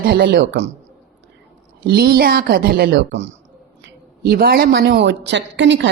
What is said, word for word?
కథల లోకం, లీలా కథల లోకం. ఇవాళ మనం ఓ చక్కని